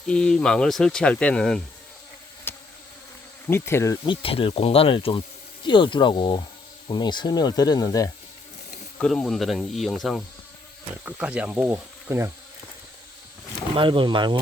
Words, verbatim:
이 망을 설치할 때는 밑에를, 밑에를 공간을 좀 띄워주라고 분명히 설명을 드렸는데, 그런 분들은 이 영상 끝까지 안 보고 그냥 말벌 말